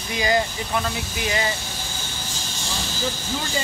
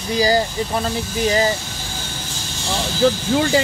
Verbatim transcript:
भी है, इकोनॉमिक भी है। जो फ्यूल